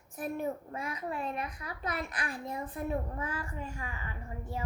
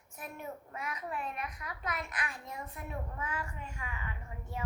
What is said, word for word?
สนุกมากเลยนะคะปลาอ่านยังสนุกมากเลยค่ะอ่านคนเดียว